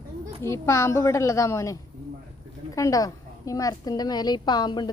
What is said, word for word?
ഈ പാമ്പ് ഇവിടെ ഉള്ളതാ മോനെ, കണ്ടോ? ഈ മരത്തിന്റെ മേലെ ഈ പാമ്പുണ്ട്.